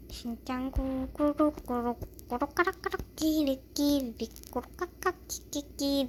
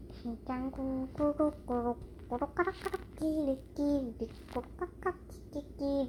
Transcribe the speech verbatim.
심장 꾸룩꾸룩 꾸룩까락까락 끼리끼리 꾸룩까깍 끼끼끼리